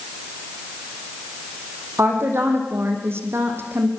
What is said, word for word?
Arthrodontiform is not